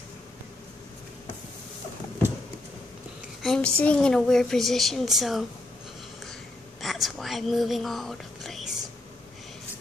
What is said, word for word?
I'm sitting in a weird position, so that's why I'm moving all over the place.